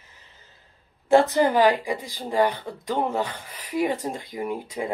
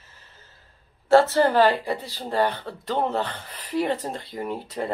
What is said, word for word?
Dat zijn wij. Het is vandaag donderdag vierentwintig juni tweeduizend